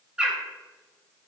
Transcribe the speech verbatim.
(no speech)